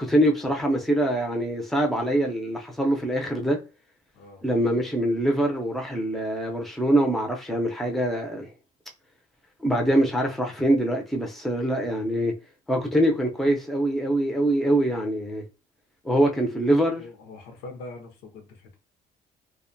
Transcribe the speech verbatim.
كوتينيو بصراحة مسيرة يعني صعب عليا اللي حصل له في الآخر ده، اه لما مشي من الليفر وراح ال- برشلونة وما عرفش يعمل حاجة. بعدها مش عارف راح فين دلوقتي، بس لا يعني هو كوتينيو كان كويس قوي قوي قوي قوي يعني، وهو كان في الليفر. هو هو حرفيا ضيع نفسه بجد في حته